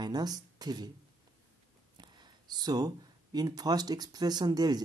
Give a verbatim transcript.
minus three. So in first expression there is